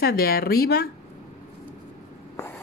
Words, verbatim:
de arriba